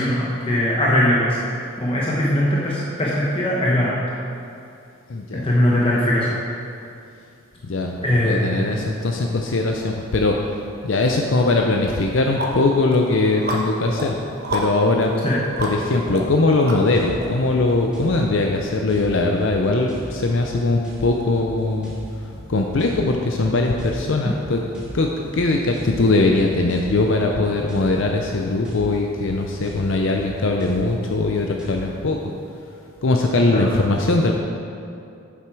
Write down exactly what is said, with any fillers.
¿no? Que arregle eso. Como esas diferentes pers perspectivas ayudan ya. en términos de planificación. Ya, eh, tener eso entonces en consideración. Pero ya eso es como para planificar un poco lo que tengo que hacer. Pero ahora, sí. por ejemplo, ¿cómo lo modelo? ¿Cómo, lo, ¿Cómo tendría que hacerlo yo? La verdad, igual se me hace como un poco complejo porque son varias personas. ¿Qué, qué actitud debería tener yo para poder moderar ese grupo y que, no sé, pues no haya alguien que hable mucho y otros que hablen poco? ¿Cómo sacarle la información del